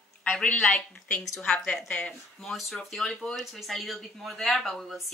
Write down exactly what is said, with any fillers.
I really like the things to have the, the moisture of the olive oil, so it's a little bit more there, but we will see.